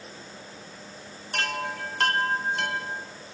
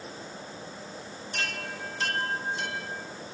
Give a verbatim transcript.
(no speech)